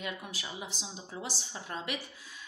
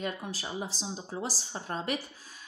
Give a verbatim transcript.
لكم ان شاء الله في صندوق الوصف الرابط.